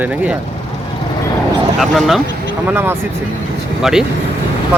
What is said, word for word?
নাকি? আপনার নাম? আমার নাম আসিফ শেখ। বাড়ি?